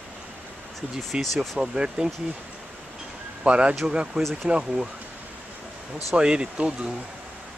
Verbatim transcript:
Esse edifício Flaubert tem que parar de jogar coisa aqui na rua. Não só ele, todos, né?